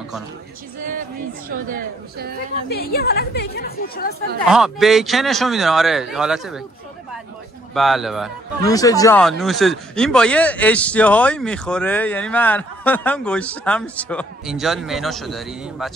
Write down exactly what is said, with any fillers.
چیز ریز شده میشه. یه حالت بیکن خورد شده. آها بیکنشو میدونم. آره حالت بیکن. بله بله. نوش جان نوش جان. این با یه اشتهایی میخوره، یعنی من هم گشتم شد. اینجا منوشو داریم.